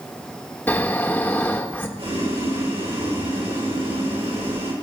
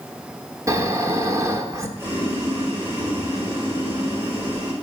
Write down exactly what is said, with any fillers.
(no speech)